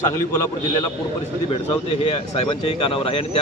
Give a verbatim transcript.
सांगली कोल्हापूर जिल्ह्याला पूर परिस्थिती भेडसावते हे साहेबांच्याही कानावर आहे आणि